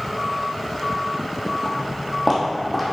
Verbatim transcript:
(no speech)